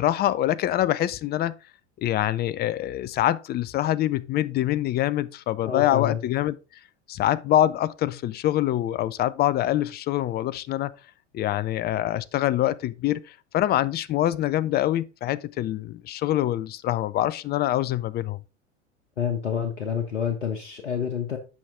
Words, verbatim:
راحة، ولكن أنا باحس إن أنا يعني آآ ساعات الاستراحة دي بتمِد منّي جامد، آه فباضيّع وقت طبعًا. جامد، ساعات باقعد أكتر في الشغل و أو ساعات باقعد أقل في الشغل وما باقدرش إن أنا يعني آآ أشتغل لوقت كبير، فأنا ما عنديش موازنة جامدة أوي في حتّة ال الشغل والاستراحة، ما باعرفش إن أنا أوزن ما بينهم. فاهم طبعًا كلامك، اللي هو أنت مش قادر أنت